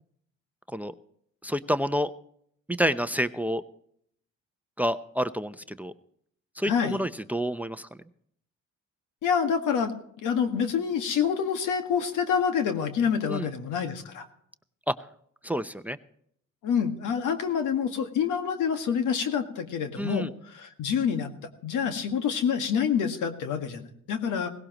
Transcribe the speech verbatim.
この、そういったものみたいな成功があると思うんですけど、そういったものはい。についてどう思いますかね？いや、だから、あの、別に仕事の成功を捨てたわけでも諦めたうん。わけでもないですから。あ、そうですよね。うん、ああくまでも、そ今まではそれが主だったけれどうん。も、自由になった。じゃあ仕事しなしないんですかってわけじゃない。だから